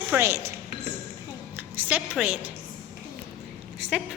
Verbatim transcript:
separate separate separate